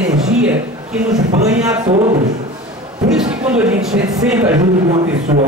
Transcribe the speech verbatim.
energia que nos banha a todos. Por isso que quando a gente senta junto com uma pessoa